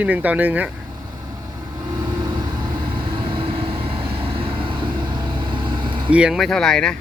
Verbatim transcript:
ที่หนึ่งต่อหนึ่งฮะเอียงไม่เท่าไหร่นะ